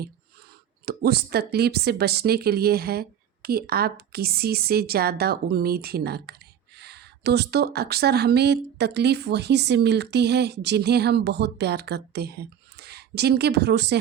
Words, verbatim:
तो उस तकलीफ़ से बचने के लिए है कि आप किसी से ज़्यादा उम्मीद ही ना करें। दोस्तों, अक्सर हमें तकलीफ़ वहीं से मिलती है जिन्हें हम बहुत प्यार करते हैं, जिनके भरोसे